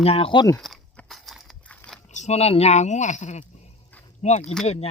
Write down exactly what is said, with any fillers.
หญ้าคนส่วนนั้นหญ้างัวงัวกินเดิน